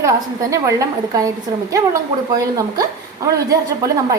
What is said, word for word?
ഗ്ലാസ്സിൽ തന്നെ വെള്ളം എടുക്കാനായിട്ട് ശ്രമിക്കുക. വെള്ളം കൂടിപ്പോയാലും നമുക്ക് നമ്മൾ വിചാരിച്ച പോലെ നമ്മുടെ